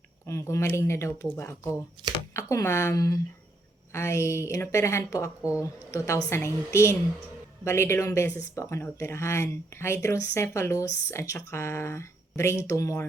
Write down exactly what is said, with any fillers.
Kung gumaling na daw po ba ako. Ako ma'am, ay inoperahan po ako two thousand nineteen. Bali dalawang beses po ako naoperahan. Hydrocephalus at saka brain tumor.